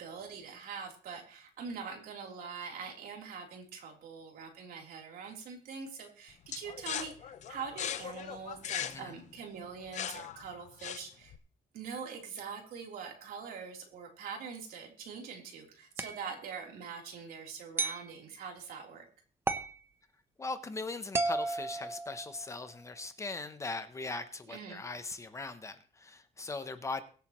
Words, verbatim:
ability to have, but I'm not gonna lie, I am having trouble wrapping my head around some things. So could you tell me, how do animals like um, chameleons or cuttlefish know exactly what colors or patterns to change into so that they're matching their surroundings? How does that work? Well, chameleons and cuttlefish have special cells in their skin that react to what their Mm, eyes see around them. So their body